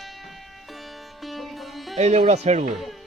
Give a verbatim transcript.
এই যে ওরা ছেড়বো।